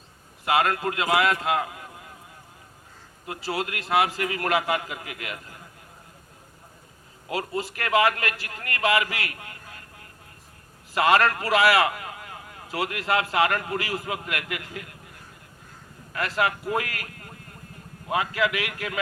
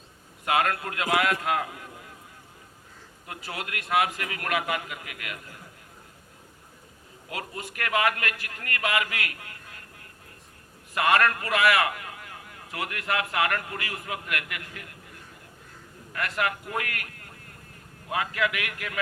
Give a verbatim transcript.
सहारनपुर जब आया था तो चौधरी साहब से भी मुलाकात करके गया था, और उसके बाद में जितनी बार भी सहारनपुर आया, चौधरी साहब सहारनपुर ही उस वक्त रहते थे, ऐसा कोई वाकया नहीं कि मैं